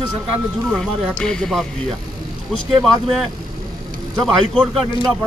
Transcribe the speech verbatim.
सरकार ने जरूर हमारे हक में जवाब दिया। उसके बाद में जब हाईकोर्ट का डंडा पड़ा